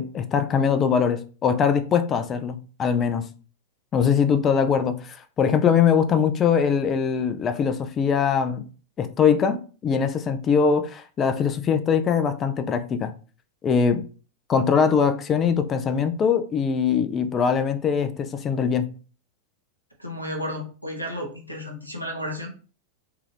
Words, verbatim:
estar cambiando tus valores o estar dispuesto a hacerlo, al menos. No sé si tú estás de acuerdo. Por ejemplo, a mí me gusta mucho el- el- la filosofía estoica y en ese sentido la filosofía estoica es bastante práctica. Eh, Controla tus acciones y tus pensamientos y, y probablemente estés haciendo el bien. Estoy muy de acuerdo. Oye, Carlos, interesantísima la conversación.